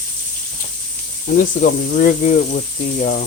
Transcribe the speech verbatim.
And this is going to be real good with the uh,